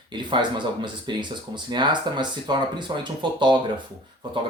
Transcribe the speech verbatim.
Ele faz mais algumas experiências como cineasta, mas se torna principalmente um fotógrafo, fotógrafo